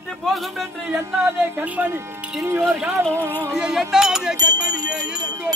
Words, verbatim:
போகும் என்று எண்ணாதே கண்மணி இனி ஒரு காலம் எண்ணாதே கண்மணியே